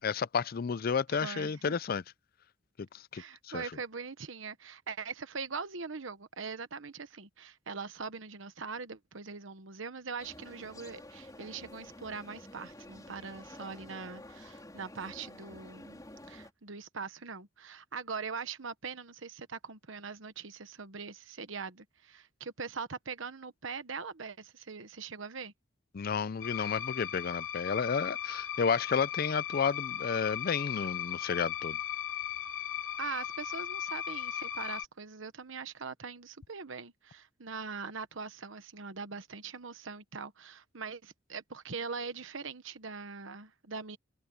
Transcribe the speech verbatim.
Essa parte do museu eu até achei Foi. interessante. O que, que, que você Foi, achou? foi bonitinha. É, Essa foi igualzinha no jogo. É exatamente assim. Ela sobe no dinossauro e depois eles vão no museu, mas eu acho que no jogo eles chegam a explorar mais partes, não para só ali na, na parte do, do espaço, não. Agora, eu acho uma pena, não sei se você tá acompanhando as notícias sobre esse seriado, que o pessoal tá pegando no pé dela, Bessa. Você você chegou a ver? Não, não vi não, mas por que pegando a pé? Ela, ela- eu acho que ela tem atuado é, bem no, no seriado todo. Ah, as pessoas não sabem separar as coisas. Eu também acho que ela tá indo super bem na, na atuação, assim, ela dá bastante emoção e tal. Mas é porque ela é diferente da, da